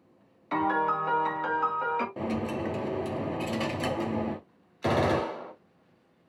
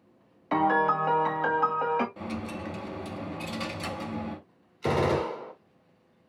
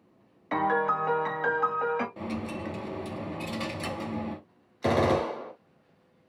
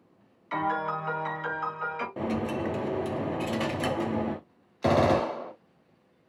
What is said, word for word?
(no speech)